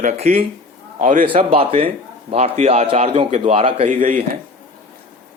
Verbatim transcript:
रखी और ये सब बातें भारतीय आचार्यों के द्वारा कही गई हैं।